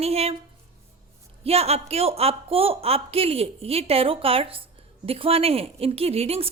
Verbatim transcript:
है या आपके आपको आपके लिए ये टैरो कार्ड्स दिखवाने हैं, इनकी रीडिंग्स